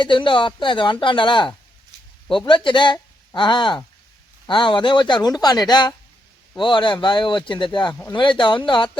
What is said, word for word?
అయితే ఉండవు వస్తున్నాయి వంట వండాలా పప్పులు వచ్చాడే ఆహా ఉదయం వచ్చా ఉండి పాండేటా ఓ అదే బాగా వచ్చిందట నువ్వైతే ఉందో వస్తా